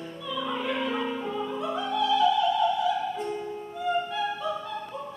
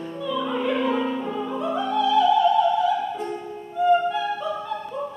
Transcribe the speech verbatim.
(no speech)